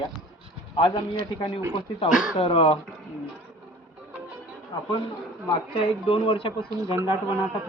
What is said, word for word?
आज आम्ही या ठिकाणी उपस्थित आहोत तर आपण मागच्या एक दोन वर्षापासून घनदाट वनाचा